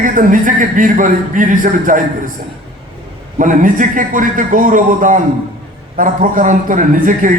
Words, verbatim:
নিজেকে বীর বীর হিসেবে জাহির করেছেন, মানে নিজেকে করিতে গৌরব দান, তারা প্রকারান্তরে নিজেকে